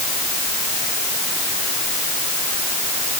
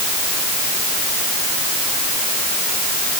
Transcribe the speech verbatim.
(no speech)